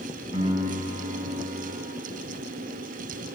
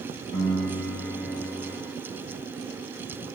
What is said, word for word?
(no speech)